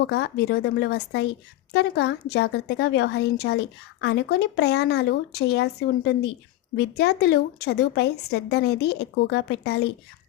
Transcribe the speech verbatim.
ఒక విరోధములు వస్తాయి కనుక జాగ్రత్తగా వ్యవహరించాలి. అనుకోని ప్రయాణాలు చేయాల్సి ఉంటుంది. విద్యార్థులు చదువుపై శ్రద్ధ అనేది ఎక్కువగా పెట్టాలి.